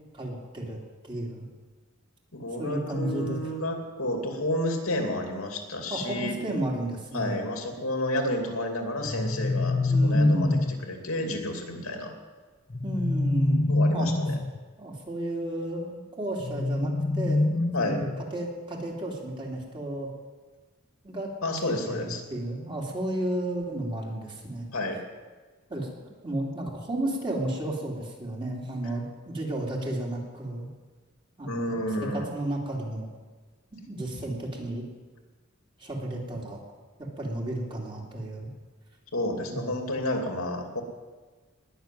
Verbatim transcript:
通ってるっていう、そういう感じです。学校とホームステイもありましたし、ホームステイもあるんですね。はい、まあ、そこの宿に泊まりながら先生がそこの宿まで来てくれて授業するみたいなのがありましたね。あ、そういう校舎じゃなくて、はい、家庭、家庭教師みたいな人があ、そうです、そうです。っていう、あ、そういうのもあるんですね。はい。もうなんかホームステイ面白そうですよね。あの授業だけじゃなく、あの生活の中でも実践的に喋れたらやっぱり伸びるかなという。そうですね。本当になんかまあ